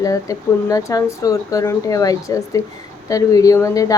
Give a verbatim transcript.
ते पुन्हा छान स्टोअर करून ठेवायचे असते तर व्हिडिओमध्ये